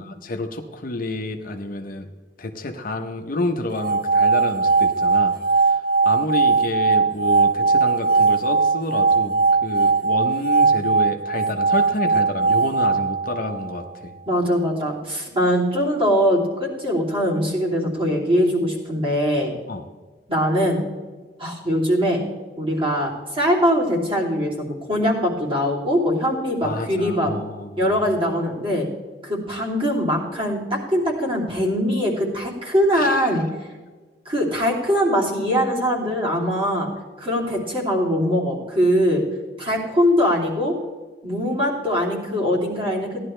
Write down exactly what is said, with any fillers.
어 제로 초콜릿 아니면은 대체당 요런 들어가는 그 달달한 음식들 있잖아. 아무리 이게 뭐 대체당 같은 걸 써 쓰더라도 그 원재료의 달달한 설탕의 달달함 요거는 아직 못 따라가는 것 같아. 맞아, 맞아. 난 좀 더 끊지 못하는 음식에 대해서 더 얘기해주고 싶은데, 어. 나는 아, 요즘에 우리가 쌀밥을 대체하기 위해서 뭐 곤약밥도 나오고 뭐 현미밥, 맞아. 귀리밥 어. 여러 가지 나오는데 그 방금 막 한 따끈따끈한 백미의 그 달큰한 그 달큰한 맛을 이해하는 사람들은 아마 그런 대체밥을 못 먹어. 그 달콤도 아니고 무맛도 아닌 그 어딘가에 있는 그